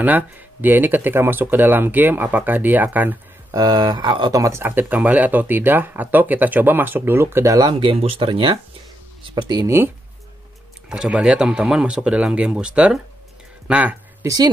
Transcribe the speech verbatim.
Karena dia ini ketika masuk ke dalam game, apakah dia akan uh, otomatis aktif kembali atau tidak, atau kita coba masuk dulu ke dalam game boosternya seperti ini. Kita coba lihat teman-teman, masuk ke dalam game booster. Nah, di sini